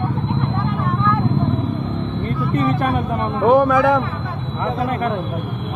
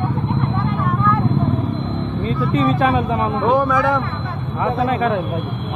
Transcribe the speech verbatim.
मी तर टीव्ही चॅनलचा माणूस. हो मॅडम, असं नाही करायला पाहिजे.